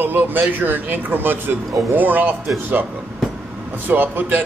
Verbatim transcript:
A little measuring increments of uh, worn off this sucker. So I put that